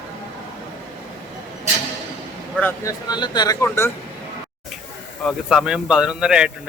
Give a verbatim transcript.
ഇവിടെ അത്യാവശ്യം നല്ല തിരക്കുണ്ട്. ഓക്കെ, സമയം പതിനൊന്നര ആയിട്ടുണ്ട്.